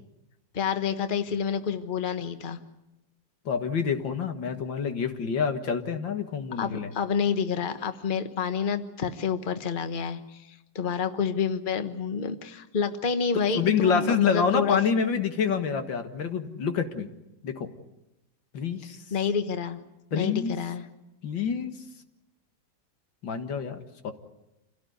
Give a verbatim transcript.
प्यार देखा था इसीलिए मैंने कुछ बोला नहीं था। तो अभी भी देखो ना, मैं तुम्हारे लिए गिफ्ट लिया, अभी चलते हैं ना अभी घूमने के अब लिए। अब नहीं दिख रहा, अब मेरे पानी ना सर से ऊपर चला गया है। तुम्हारा कुछ भी मैं, लगता ही नहीं तो भाई कि स्विमिंग तुम ग्लासेस लगाओ मतलब ना, थोड़ा पानी सा- में भी दिखेगा मेरा प्यार, मेरे को लुक एट मी, देखो प्लीज। नहीं दिख रहा, नहीं दिख प्लीज, रहा। प्लीज मान जाओ यार, सॉरी।